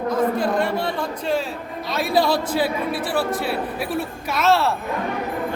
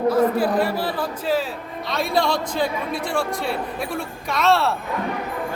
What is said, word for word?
আজকে রেমাল হচ্ছে, আইলা হচ্ছে, ঘূর্ণিঝড় হচ্ছে, এগুলো কার?